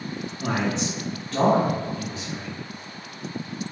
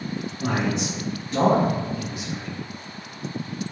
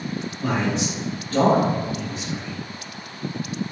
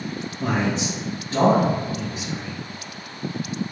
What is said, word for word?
Why, it's dark in this room.